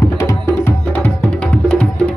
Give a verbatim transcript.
(no speech)